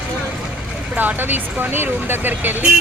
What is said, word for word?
ఇప్పుడు ఆటో తీసుకొని రూమ్ దగ్గరికి వెళ్ళి